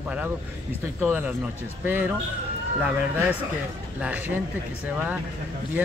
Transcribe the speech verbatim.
parado y estoy todas las noches, pero la verdad es que la gente que se va bien